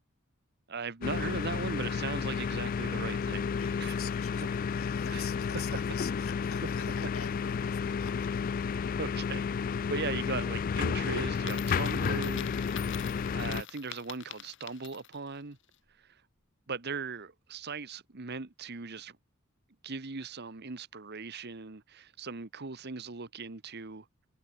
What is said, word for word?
I've not heard of that one, but it sounds like exactly the right thing. Okay. But yeah, you got like Pinterest, you got Tumblr. Uh, I think there's a one called Stumble Upon. But they're sites meant to just give you some inspiration, some cool things to look into.